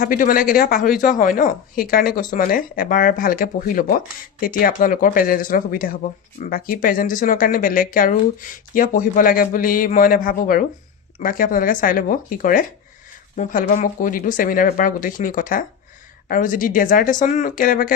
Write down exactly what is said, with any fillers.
তথাপিতো মানে কেতিয়াবা পাহৰি যোৱা হয় ন সেইকাৰণে কৈছোঁ মানে এবাৰ ভালকৈ পঢ়ি ল'ব তেতিয়া আপোনালোকৰ প্ৰেজেণ্টেশ্যনৰ সুবিধা হ'ব বাকী প্ৰেজেণ্টেশ্যনৰ কাৰণে বেলেগকৈ আৰু কিয় পঢ়িব লাগে বুলি মই নাভাবোঁ বাৰু বাকী আপোনালোকে চাই ল'ব কি কৰে মোৰ ফালৰ পৰা মই কৈ দিলোঁ চেমিনাৰ পেপাৰৰ গোটেইখিনি কথা আৰু যদি ডেজাৰ্টেশ্যন কেনেবাকৈ